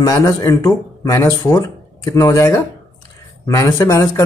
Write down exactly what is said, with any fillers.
minus into minus four कितना हो जाएगा, माइनस से माइनस कर